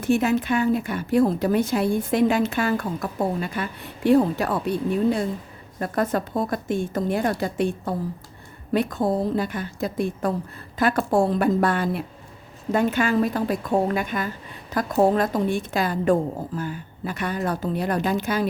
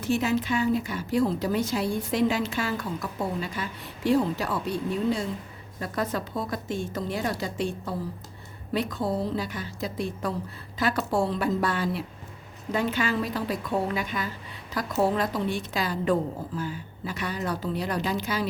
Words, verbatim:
ที่ด้านข้างเนี่ยค่ะพี่หงจะไม่ใช้เส้นด้านข้างของกระโปรงนะคะพี่หงจะออกไปอีกนิ้วนึงแล้วก็สะโพกก็ตีตรงนี้เราจะตีตรงไม่โค้งนะคะจะตีตรงถ้ากระโปรงบานๆเนี่ยด้านข้างไม่ต้องไปโค้งนะคะถ้าโค้งแล้วตรงนี้จะโด่ออกมานะคะเราตรงนี้เราด้านข้างเนี่ย